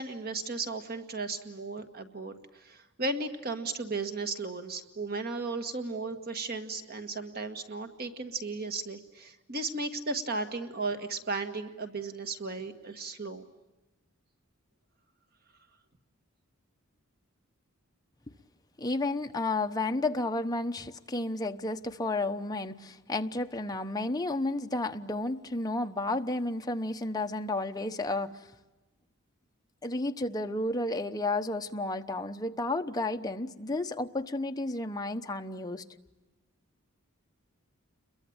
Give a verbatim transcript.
investors often trust more about when it comes to business loans. Women are also more questions and sometimes not taken seriously. This makes the starting or expanding a business very uh, slow. Even uh, when the government sh- schemes exist for a woman entrepreneur, many women do- don't know about them. Information doesn't always uh, reach the rural areas or small towns. Without guidance, these opportunities remains unused.